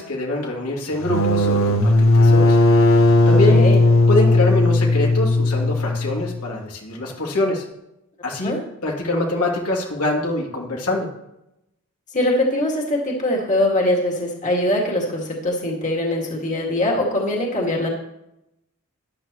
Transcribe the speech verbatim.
que deben reunirse en grupos o compartir tesoros. También pueden crear menús secretos usando fracciones para decidir las porciones. Así, practican matemáticas jugando y conversando. Si repetimos este tipo de juego varias veces, ¿ayuda a que los conceptos se integren en su día a día o conviene cambiar la